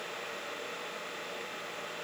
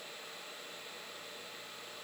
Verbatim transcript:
(no speech)